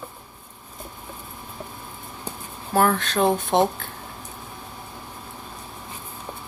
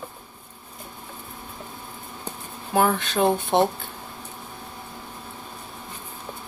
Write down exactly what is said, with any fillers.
Marshall Falk.